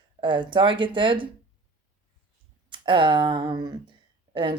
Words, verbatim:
uh, targeted um, and